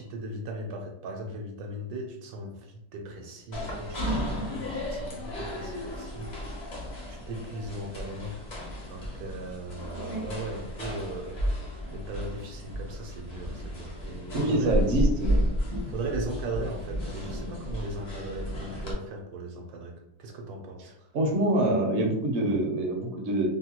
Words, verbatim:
Si tu as des vitamines, par, par exemple la vitamine D, tu te sens vite dépressif, tu t'épuises mentalement. Donc, euh, ouais, euh, les périodes difficiles comme ça, c'est dur. Ok, ça existe. Il faudrait les encadrer en fait. Je sais pas comment les encadrer, comment tu vas faire pour les encadrer. Qu'est-ce que tu en penses? Franchement, euh, il y a beaucoup de, il y a beaucoup de,